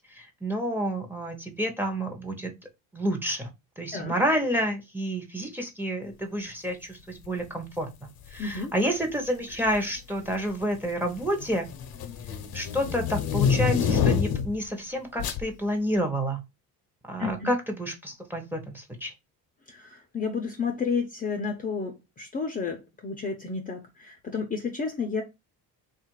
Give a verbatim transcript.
но, а, тебе там будет лучше. То есть Так. морально и физически ты будешь себя чувствовать более комфортно. Мгм. А если ты замечаешь, что даже в этой работе что-то так получается, что не п не совсем как ты планировала, а, Мгм. как ты будешь поступать в этом случае? Ну, я буду смотреть, э, на то, что же получается не так. Потом, если честно, я